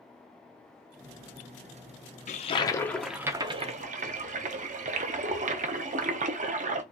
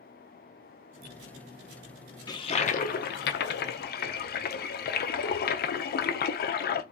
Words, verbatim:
(no speech)